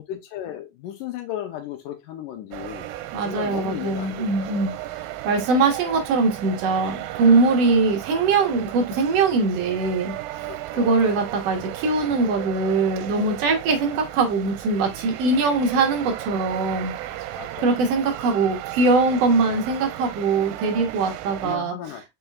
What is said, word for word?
도대체 무슨 생각을 가지고 저렇게 하는 건지 정말 맞아요, 맞아요. 모릅니다. 음음. 말씀하신 것처럼 진짜 동물이 생명 그것도 생명인데 그거를 갖다가 이제 키우는 거를 너무 짧게 생각하고 무슨 마치 인형 사는 것처럼 그렇게 생각하고 귀여운 것만 생각하고 데리고 정말 왔다가 화가 나요.